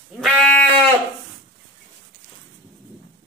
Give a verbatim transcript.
(no speech)